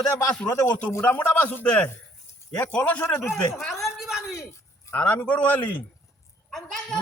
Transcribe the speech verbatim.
বাসুরতে ও তো মোটা মোটা বাসুর দে এ কলসরে দুধ দে আর আমি গরু হালি